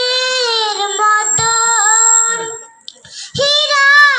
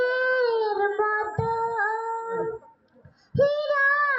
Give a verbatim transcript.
মতো